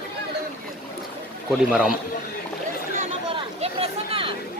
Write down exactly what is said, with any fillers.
கொடிமரம்.